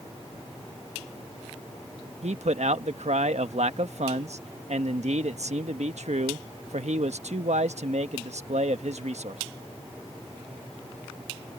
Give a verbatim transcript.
He put out the cry of lack of funds, and indeed it seemed to be true, for he was too wise to make a display of his resources.